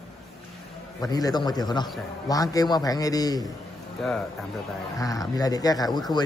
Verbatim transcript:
วันนี้เลยต้องมาเจอเขาเนาะวางเกมวางแผนไงดีก็ตามสไตล์อ่ามีอะไรเด็กแก้ไขอุ้ยเขา